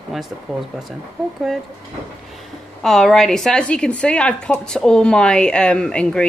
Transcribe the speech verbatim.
Where's the pause button? Awkward. Alrighty, so as you can see, I've popped all my um, ingredients